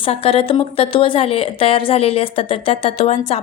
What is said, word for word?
सकारात्मक तत्व झाले तयार झालेले असतात, तर त्या तत्वांचा